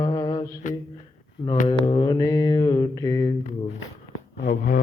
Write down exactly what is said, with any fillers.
নয়নে ওঠে গো আভা।